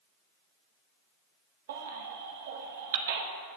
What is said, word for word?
(no speech)